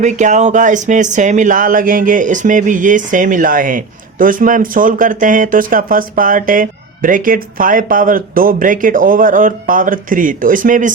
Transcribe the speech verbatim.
अभी क्या होगा, इसमें सेम ही लॉ लगेंगे, इसमें भी ये सेम ही लॉ है। तो इसमें हम सोल्व करते हैं। तो इसका फर्स्ट पार्ट है ब्रैकेट फाइव पावर दो ब्रैकेट ओवर और पावर थ्री। तो इसमें भी